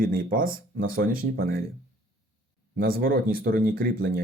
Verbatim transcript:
Відповідний паз на сонячній панелі. На зворотній стороні кріплення